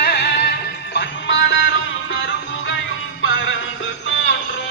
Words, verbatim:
பன்மலரும் நறுமுகையும் பறந்து தோன்றும்